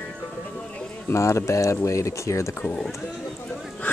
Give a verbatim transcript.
Not a bad way to cure the cold.